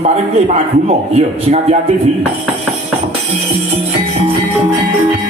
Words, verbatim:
Bareng ki Pak Gumo, iya sing ati-ati Bi.